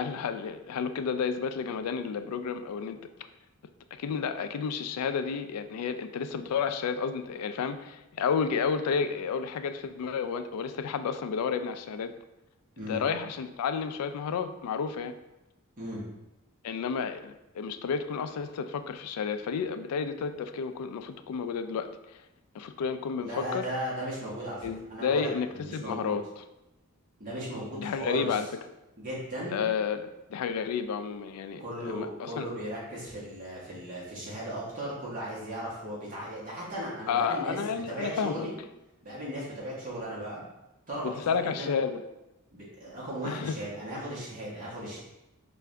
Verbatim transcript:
هل هل هل كده ده اثبات لجمدان البروجرام، او ان انت اكيد لا، اكيد مش الشهاده دي يعني، هي انت لسه بتدور على الشهادات قصدي انت يعني فاهم. اول اول طريقه اول حاجه جت في دماغي هو هو لسه في حد اصلا بيدور يا ابني على الشهادات؟ انت رايح عشان تتعلم شويه مهارات معروفه يعني، امم انما مش طبيعي تكون اصلا لسه تفكر في الشهادات. فدي بالتالي دي طريقه تفكير المفروض تكون موجوده دلوقتي. المفروض كلنا نكون ده بنفكر ده ده مش موجود على فكرة، انا بقول ازاي لك مش نكتسب موجود. مهارات. ده مش موجود دي حاجه غريبه على خالص. فكره. جدا. آه، دي حاجه غريبه عموما يعني كله لما كله اصلا بيركز في ال في ال في الشهاده اكتر، كله عايز يعرف هو بيتع... ده حتى انا انا بقابل آه انا ناس انا بطبيعه شغلي. فاهمك. بقابل ناس بطبيعه شغلي انا بقى، طلبه كتير بتسالك على جدا. الشهاده. ب... رقم واحد الشهاده، انا هاخد الشهاده هاخد الشهاده